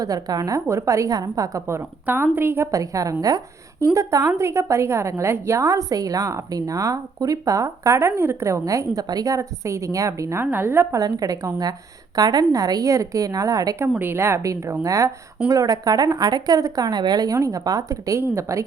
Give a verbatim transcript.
அதற்கான ஒரு பரிகாரம் பார்க்க போகிறோம். தாந்திரீக பரிகாரங்க. இந்த தாந்திரீக பரிகாரங்களை யார் செய்யலாம் அப்படின்னா, குறிப்பாக கடன் இருக்கிறவங்க இந்த பரிகாரத்தை செய்தீங்க அப்படின்னா நல்ல பலன் கிடைக்குங்க. கடன் நிறைய இருக்குது, என்னால் அடைக்க முடியல அப்படின்றவங்க உங்களோட கடன் அடைக்கிறதுக்கான வேலையும் நீங்கள் பார்த்துக்கிட்டே இந்த பரிகாரம்